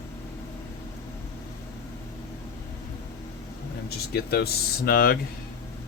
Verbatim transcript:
And just get those snug.